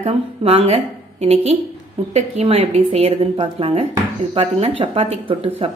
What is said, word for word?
வணக்கம், வாங்க இன்னைக்கு முட்டை கீமா எப்படி செய்யறதுன்னு பார்க்கலாங்க. இது பார்த்தீங்கன்னா சப்பாத்திக்கு தொட்டு சாப்பிட்டு